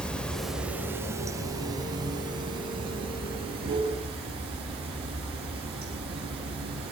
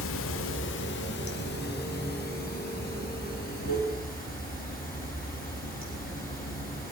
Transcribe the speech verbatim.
(no speech)